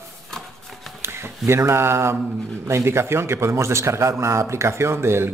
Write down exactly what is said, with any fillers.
Viene una, una indicación que podemos descargar una aplicación del